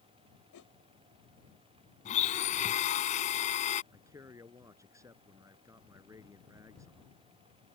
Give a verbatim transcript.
I carry a watch except when I've got my radiant rags on.